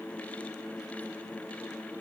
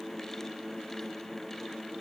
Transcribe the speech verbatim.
(no speech)